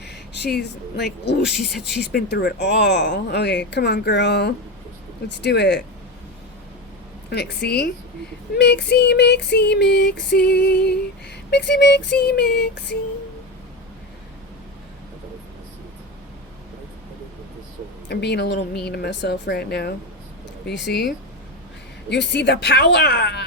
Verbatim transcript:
She's like, ooh, she said she's been through it all. Okay, come on, girl. Let's do it. Mixie. Mixie, Mixie, Mixie. Mixie, Mixie, Mixie. I'm being a little mean to myself right now. But you see? You see the power!